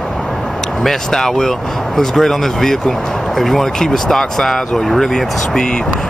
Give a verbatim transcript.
mesh style wheel. Looks great on this vehicle. If you want to keep it stock size or you're really into speed,